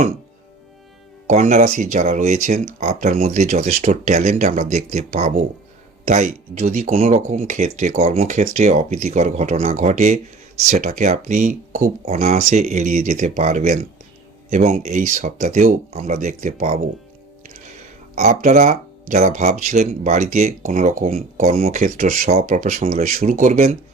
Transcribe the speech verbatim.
কন্যা রাশির যারা রয়েছেন আপনার মধ্যে যথেষ্ট ট্যালেন্ট আমরা দেখতে পাবো। তাই যদি কোনো রকম ক্ষেত্রে কর্মক্ষেত্রে অপ্রীতিকর ঘটনা ঘটে সেটাকে আপনি খুব অনায়াসে এড়িয়ে যেতে পারবেন এবং এই সপ্তাহেও আমরা দেখতে পাবো। আপনারা যারা ভাবছিলেন বাড়িতে কোনো রকম কর্মক্ষেত্র স্বপ্রফেশনালে শুরু করবেন